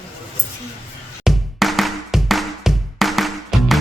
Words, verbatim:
(no speech)